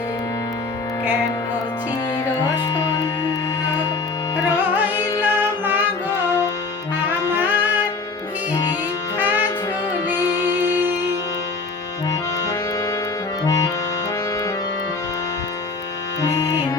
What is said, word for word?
কেন চির শূন্য রইল মাগো আমার ভিক্ষা ঝুলি।